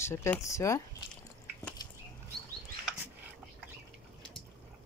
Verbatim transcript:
Опять все.